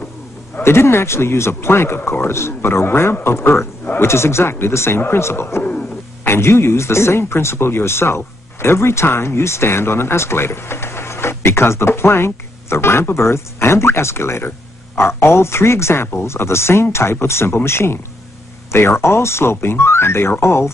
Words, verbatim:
They didn't actually use a plank, of course, but a ramp of earth, which is exactly the same principle. And you use the same principle yourself every time you stand on an escalator. Because the plank, the ramp of earth, and the escalator are all three examples of the same type of simple machine. They are all sloping, and they are all